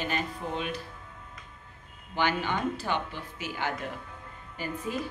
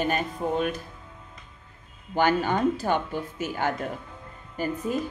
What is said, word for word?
Then I fold one on top of the other. Then see,